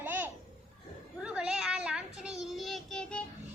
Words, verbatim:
ಗುರುಗಳೇ, ಆ ಲಾಂಛನ ಇಲ್ಲಿ ಏಕೆ ಇದೆ?